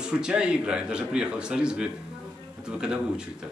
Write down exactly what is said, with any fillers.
Шутя и играя. Даже приехал солист, говорит, это вы когда выучили-то?